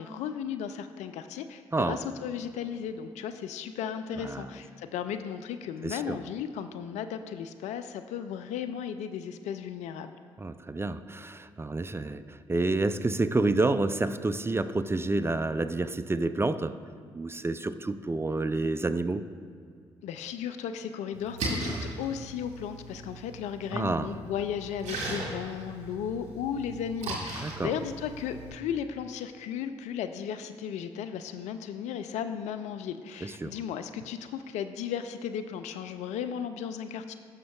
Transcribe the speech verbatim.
revenus dans certains quartiers grâce aux Ah, toits végétalisés. Donc, tu vois, c'est super intéressant. ah, Ça permet de montrer que c'est même en sûr. ville, quand on adapte l'espace, ça peut vraiment aider des espèces vulnérables. Ah, très bien. Ah, en effet. Et est-ce que ces corridors servent aussi à protéger la la diversité des plantes ou c'est surtout pour, heu, les animaux? Bah, figure-toi que ces corridors profitent aussi aux plantes parce qu'en fait, leurs graines vont Ah, voyager avec le vent, l'eau ou les animaux. D'ailleurs, d'accord. dis-toi que plus les plantes circulent, plus la diversité végétale va se maintenir et ça, même en ville. C'est sûr. Dis-moi, est-ce que tu trouves que la diversité des plantes change vraiment l'ambiance d'un quartier?